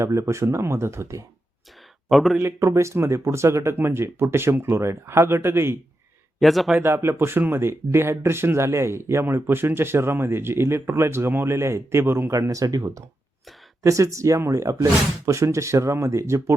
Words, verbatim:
आपल्या पशूंना मदत होते. पावडर इलेक्ट्रोबेस्टमध्ये पुढचा घटक म्हणजे पोटॅशियम क्लोराईड. हा घटकही याचा फायदा आपल्या पशूंमध्ये डिहायड्रेशन झाले आहे यामुळे पशूंच्या शरीरामध्ये जे इलेक्ट्रोलाइट्स गमावलेले आहेत ते भरून काढण्यासाठी होतो. तसेच यामुळे आपल्या पशूंच्या शरीरामध्ये जे